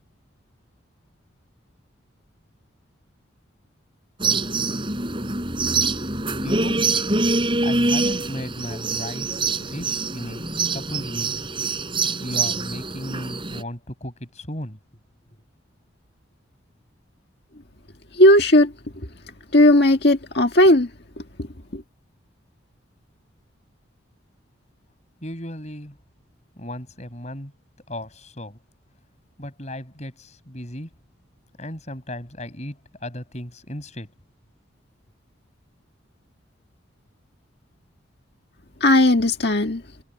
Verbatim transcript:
I haven't made my rice dish in a couple weeks. You are making me want to cook it soon. You should. Do you make it often? Usually once a month or so. But life gets busy and sometimes I eat other things instead. I understand.